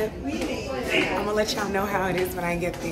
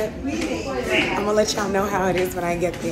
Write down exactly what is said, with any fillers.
I'm gonna let y'all know how it is when I get there.